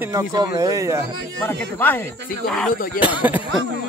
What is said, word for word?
No come ella. Para que te baje. Cinco minutos lleva.